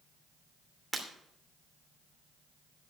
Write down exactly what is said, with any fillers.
(no speech)